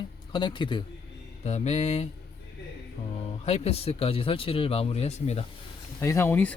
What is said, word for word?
커넥티드, 그 다음에 어, 하이패스까지 설치를 마무리했습니다. 자, 이상 오닉스